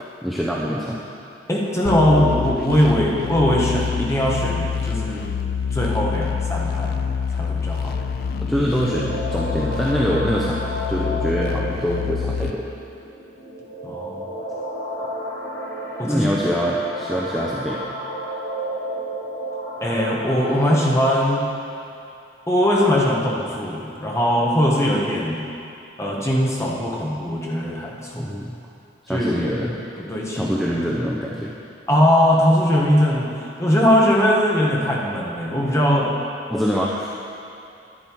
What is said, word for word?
你选哪个名称？哎，真的吗？我我以为我以为选一定要选就是最后两三台才会比较好。我就是都选中间，但那个那个场就我觉得好像都不会差太多。哦。那你有喜欢喜欢其他什么电影？哎、欸，我我蛮喜欢，我我也是蛮喜欢动作，然后或者是有一点呃惊悚或恐怖，我觉得还不错。像是那个不对劲，逃出绝命镇那种感觉。哦，逃出绝命镇，我觉得逃出绝命镇有点太闷了，我比较。哦，真的吗？